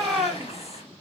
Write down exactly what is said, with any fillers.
(no speech)